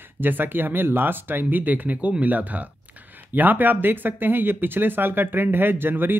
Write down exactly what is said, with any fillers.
जैसा कि हमें लास्ट टाइम भी देखने को मिला था। यहाँ पे आप देख सकते हैं ये पिछले साल का ट्रेंड है। जनवरी